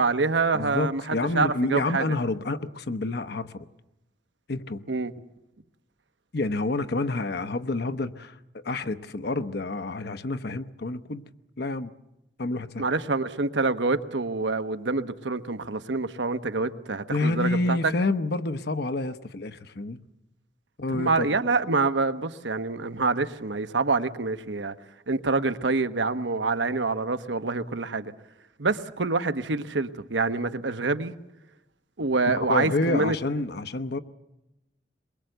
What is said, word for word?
عليها ه- بالظبط يا محدش عم، يعرف يا يجاوب عم انا حاجة. هرد، انا اقسم بالله هعرف ارد. انتوا مم. يعني، هو انا كمان ه- هفضل هفضل احرت في الارض ع- عشان افهمكم كمان الكود؟ لا يا عم، اعمل واحد سهل. معلش، هو مش انت لو جاوبت و- وقدام الدكتور انتم مخلصين المشروع وانت جاوبت هتاخد الدرجة يعني بتاعتك؟ فاهم، برضه بيصعبوا عليا يا اسطى في الاخر، فاهمني؟ طب اه مع... يا طب. لا، ما ب- بص يعني، م- معلش ما يصعبوا عليك ماشي يعني. انت راجل طيب يا عم، وعلى عيني وعلى راسي والله وكل حاجة. بس كل واحد يشيل شيلته، يعني ما تبقاش غبي و... ما هو وعايز ايه، كمان. عشان عشان برضه